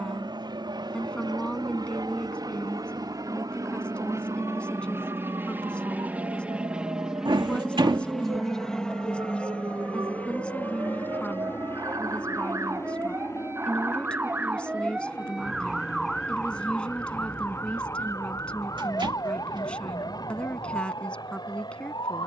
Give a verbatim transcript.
and from long and daily experience with the customs and usages of the slave business. He was thus familiar with the business as a Pennsylvania farmer with his barley and straw. In order to prepare slaves for the market, it was usual to have them greased and rubbed to make them look bright and shiny. Whether a cat is properly cared for